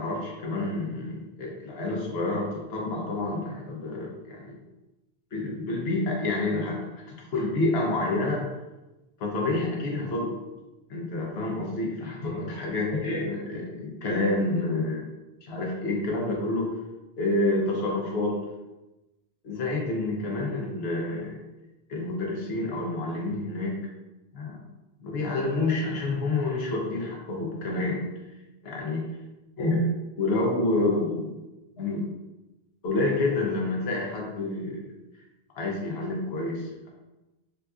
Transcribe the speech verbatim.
تعرفش كمان العيال الصغيرة بتتطبع طبعا ب- يعني ب- بالبيئة، يعني هت- هتدخل بيئة معينة، فطبيعي أكيد هتلقط. أنت فاهم قصدي؟ فهتلقط حاجات، أكيد. آه، آه، كلام، آه، مش عارف إيه الكلام ده كله، آه، تصرفات. زائد إن كمان ال- المدرسين أو المعلمين هناك آه، ما بيعلموش عشان هم مش واخدين حقهم كمان يعني. ولو يعني قليل جدا لما تلاقي حد عايز يعلم كويس.